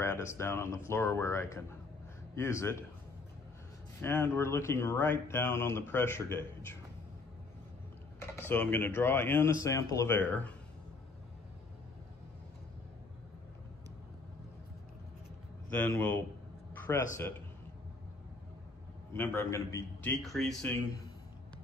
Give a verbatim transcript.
apparatus down on the floor where I can use it. And we're looking right down on the pressure gauge. So I'm going to draw in a sample of air. Then we'll press it. Remember, I'm going to be decreasing